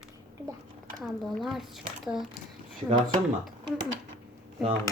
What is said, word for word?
Bir de kablolar çıktı. Çıkarsın mı? Hı hı. Tamam.